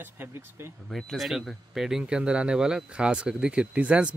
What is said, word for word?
fabrics पे weightless fabric padding के अंदर आने वाला खास कर देखिए डिजाइन